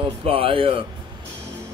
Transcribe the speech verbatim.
fire.